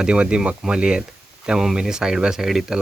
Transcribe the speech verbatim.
मध्ये मध्ये मखमली आहेत. त्या मम्मीने साईड बाय साईड इथं